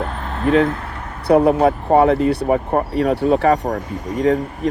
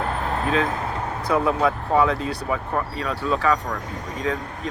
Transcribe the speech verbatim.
You didn't tell them what qualities, what you know, to look out for in people. You didn't, you